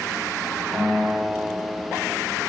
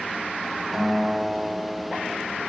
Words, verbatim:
(no speech)